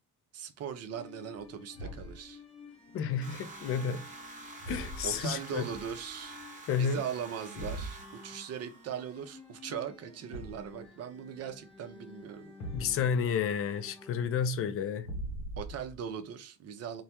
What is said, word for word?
Sporcular neden otobüste kalır? Neden? Otel doludur. Bizi alamazlar. Uçuşları iptal olur. Uçağı kaçırırlar. Bak ben bunu gerçekten bilmiyorum. Bir saniye. Şıkları bir daha söyle. Otel doludur. Vize al